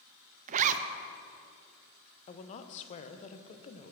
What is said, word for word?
I will not swear that I've got the note.